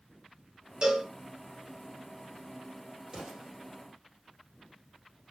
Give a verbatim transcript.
(no speech)